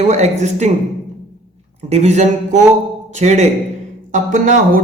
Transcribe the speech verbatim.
वो existing division को छेड़े, अपना